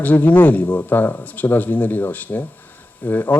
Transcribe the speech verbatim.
Także winyli, bo ta sprzedaż winyli rośnie.